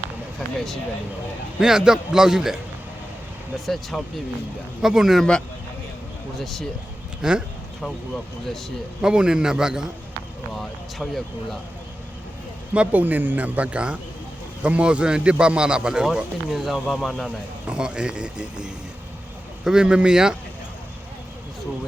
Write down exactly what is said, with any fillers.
ခက်ခဲရှိတယ်မင်းအသက်ဘယ်လောက်ရှိလဲနှစ်ဆယ့်ခြောက်ပြည့်ပြီဗျာမပုံနေနံပါတ်ကိုးရှစ်ဟမ်ထောက်ကူကကိုးရှစ်မပုံနေနံပါတ်ကဟိုခြောက်ရက်ကိုလမပုံနေနံပါတ်ကဗမောဆိုရင်တစ်ပါမနာပါလဲပေါ့တင်းမြင်ဆောင်ပါမနာနိုင်ဟောအေးအေးအေးဖေဖေမမေကဆို